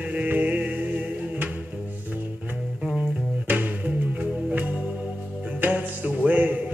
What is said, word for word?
That's the way